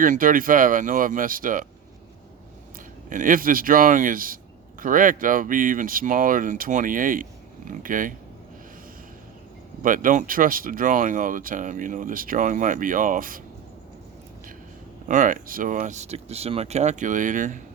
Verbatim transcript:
and thirty-five, I know I've messed up. And if this drawing is correct, I'll be even smaller than twenty-eight, okay? But don't trust the drawing all the time, you know, this drawing might be off. Alright, so I stick this in my calculator.